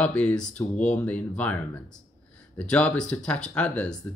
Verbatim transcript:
The job is to warm the environment. The job is to touch others. The